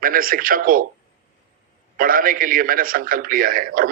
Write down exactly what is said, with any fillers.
मैंने शिक्षा को बढ़ाने के लिए मैंने संकल्प लिया है और